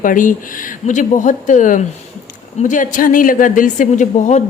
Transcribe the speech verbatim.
पढ़ी, मुझे बहुत मुझे अच्छा नहीं लगा, दिल से मुझे बहुत